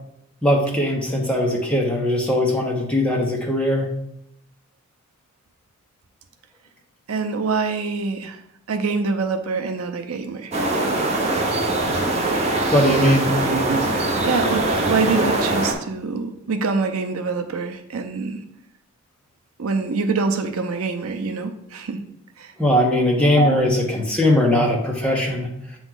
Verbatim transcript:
Loved games since I was a kid. I just always wanted to do that as a career. And why a game developer and not a gamer? What do you mean? Yeah, wh- why did you choose to become a game developer and when you could also become a gamer, you know? Well, I mean, a gamer is a consumer, not a profession.